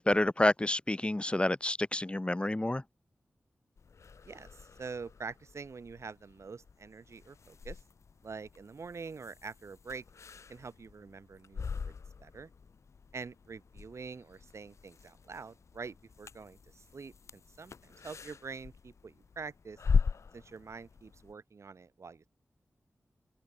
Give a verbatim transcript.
better to practice speaking so that it sticks in your memory more? Yes, so practicing when you have the most energy or focus, like in the morning or after a break, can help you remember new words better. And reviewing or saying things out loud right before going to sleep can sometimes help your brain keep what you practice since your mind keeps working on it while you